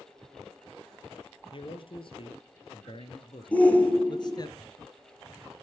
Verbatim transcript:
He rose to his feet, preparing a boogie. Footsteps